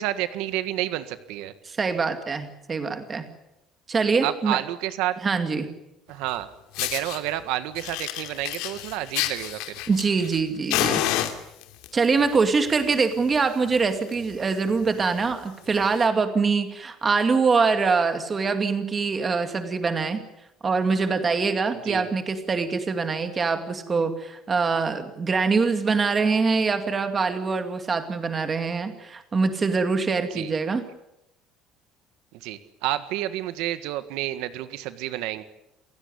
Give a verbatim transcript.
साथ यखनी ग्रेवी नहीं बन सकती है। सही बात है, सही बात है। चलिए आप मैं... आलू के साथ, हाँ जी हाँ मैं कह रहा हूँ अगर आप आलू के साथ यखनी बनाएंगे तो वो थोड़ा अजीब लगेगा फिर। जी जी जी चलिए मैं कोशिश करके देखूंगी, आप मुझे रेसिपी ज़रूर बताना। फ़िलहाल आप अपनी आलू और सोयाबीन की सब्ज़ी बनाएं और मुझे बताइएगा कि आपने किस तरीके से बनाई, क्या आप उसको ग्रैन्यूल्स बना रहे हैं या फिर आप आलू और वो साथ में बना रहे हैं, मुझसे ज़रूर शेयर कीजिएगा। जी आप भी अभी मुझे जो अपने नदरू की सब्ज़ी बनाएंगे